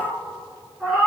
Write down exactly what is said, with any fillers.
(no speech)